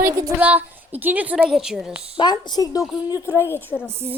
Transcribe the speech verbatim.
sonraki tura, ikinci tura geçiyoruz. Ben dokuzuncu tura geçiyorum. Siz